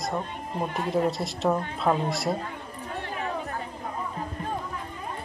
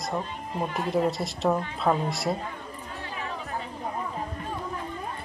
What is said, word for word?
চাওক মূৰ্তিকেইটা যথেষ্ট ভাল হৈছে।